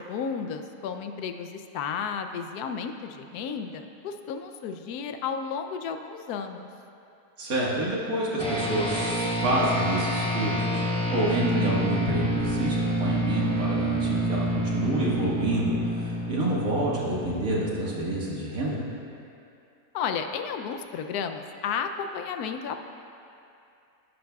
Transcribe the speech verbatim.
Fundas, como empregos estáveis e aumento de renda, costumam surgir ao longo de alguns anos. Certo. E depois que as pessoas fazem esses cursos ou entram em algum emprego, existe acompanhamento para garantir que ela continue evoluindo e não volte a depender das transferências de renda? Olha, em alguns programas há acompanhamento